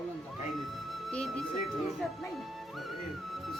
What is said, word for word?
काही नाही ते दिसत नाही